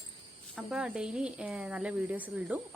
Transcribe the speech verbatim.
അപ്പോൾ ഡെയിലി നല്ല വീഡിയോസ് ഇടും.